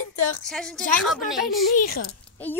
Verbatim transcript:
zesentwintig, zesentwintig abonnees. Zijn er bijna negen.